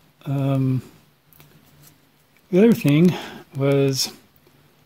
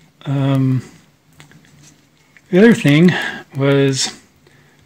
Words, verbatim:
Um, the other thing was